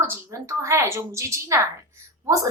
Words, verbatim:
जीवन तो है जो मुझे जीना है, वो